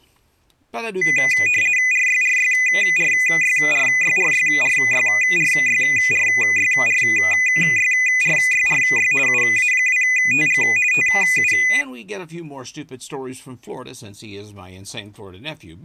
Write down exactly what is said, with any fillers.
but I do the best I can. In any case, that's, uh, of course, we also have our Insane Game Show, where we try to uh, test Pancho Guerrero's mental capacity. And we get a few more stupid stories from Florida, since he is my insane Florida nephew.